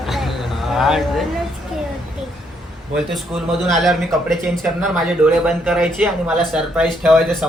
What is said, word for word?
बोलतो स्कूल मधून आल्यावर मी कपडे चेंज करणार, माझे डोळे बंद करायचे आणि मला सरप्राईज ठेवायचं